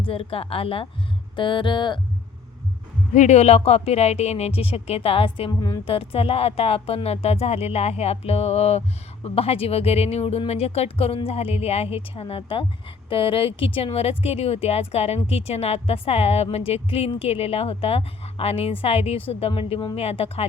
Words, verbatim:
जर का आला तर व्हिडिओला कॉपीराईट येण्याची शक्यता असते. म्हणून तर चला आता आपण आता झालेलं आहे आपलं भाजी वगैरे निवडून म्हणजे कट करून झालेली आहे छान. आता तर किचनवरच केली होती आज, कारण किचन आता सा म्हणजे क्लीन केलेला होता. आणि सायलीसुद्धा म्हणली मम्मी आता खाली